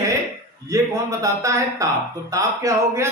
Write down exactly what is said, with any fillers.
है, ये कौन बताता है? ताप। तो ताप क्या हो गया?